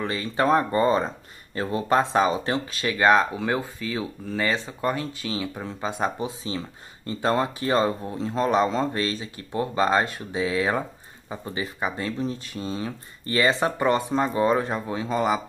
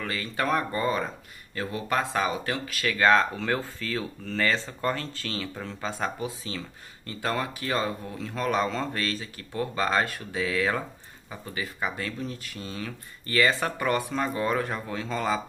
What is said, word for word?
Então agora eu vou passar, eu tenho que chegar o meu fio nessa correntinha para me passar por cima. Então aqui, ó, eu vou enrolar uma vez aqui por baixo dela para poder ficar bem bonitinho. E essa próxima agora eu já vou enrolar